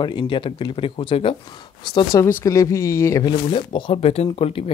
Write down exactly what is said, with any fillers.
और इंडिया तक डिलीवरी हो जाएगा। उस्ताद सर्विस के लिए भी ये अवेलेबल है। बहुत बेहतरीन क्वालिटी में